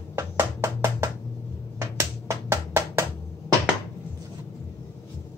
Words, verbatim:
(no speech)